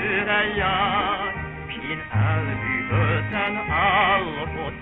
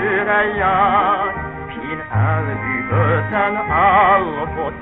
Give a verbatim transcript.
jag, fin är du utan all